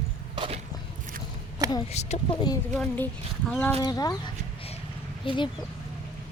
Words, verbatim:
next ఇదిగోండి అలా మీద ఇది